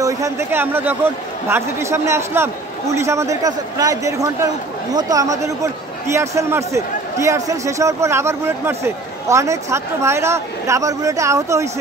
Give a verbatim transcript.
ওইখান থেকে আমরা যখন ভার্সিটির সামনে আসলাম, পুলিশ আমাদের কাছে প্রায় দেড় ঘন্টার মতো আমাদের উপর টিয়ার সেল মারছে। টিয়ার সেল শেষ হওয়ার পর রাবার বুলেট মারছে। অনেক ছাত্র ভাইরা রাবার বুলেটে আহত হয়েছে।